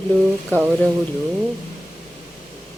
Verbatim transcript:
కౌరవులు